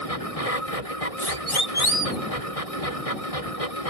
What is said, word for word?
(no speech)